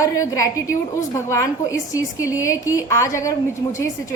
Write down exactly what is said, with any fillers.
और ग्रैटिट्यूड उस भगवान को इस चीज़ के लिए कि आज अगर मुझे